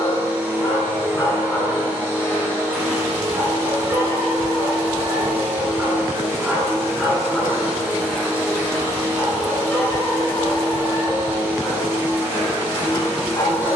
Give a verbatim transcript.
(no speech)